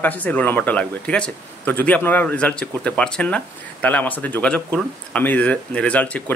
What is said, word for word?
আসে সেই রোল নাম্বারটা লাগবে, ঠিক আছে। তো যদি আপনারা রেজাল্ট চেক করতে পারছেন না তাহলে আমার সাথে যোগাযোগ করুন, আমি রেজাল্ট চেক করে